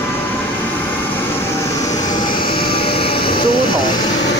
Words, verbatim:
猪头。